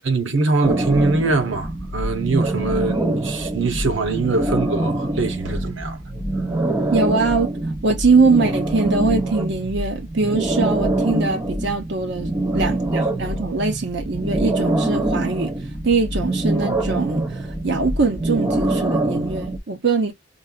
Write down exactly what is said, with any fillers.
哎，你平常有听音乐吗？呃，你有什么你喜你喜欢的音乐风格类型是怎么样的？有啊，我几乎每天都会听音乐。比如说，我听的比较多的两两两种类型的音乐，一种是华语，另一种是那种摇滚重金属的音乐。我不知道你